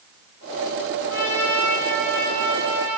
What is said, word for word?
(no speech)